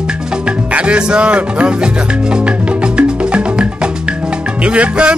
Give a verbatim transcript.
Adesanya, don't be that. You get